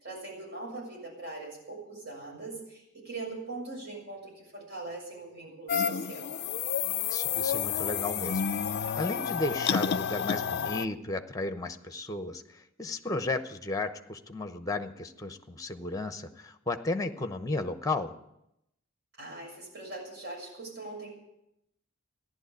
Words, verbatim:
trazendo nova vida para áreas pouco usadas e criando pontos de encontro que fortalecem o vínculo social. Isso, isso é muito legal mesmo. Além de deixar o lugar mais bonito e atrair mais pessoas, esses projetos de arte costumam ajudar em questões como segurança ou até na economia local? Ah, esses projetos de arte costumam ter